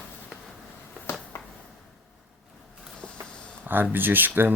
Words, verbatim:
R B G ışıklarımız